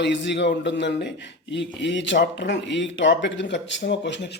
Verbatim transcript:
ఈజీగా ఉంటుందండి. ఈ ఈ చాప్టర్ ఈ టాపిక్ దీన్ని ఖచ్చితంగా క్వశ్చన్